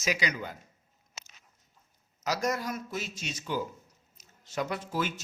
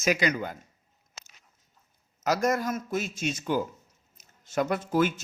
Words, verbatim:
second one, अगर हम कोई चीज़ को सपोज कोई